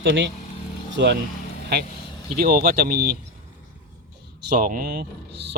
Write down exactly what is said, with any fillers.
ตัวนี้ส่วน พี ที โอ ก็จะมีสอง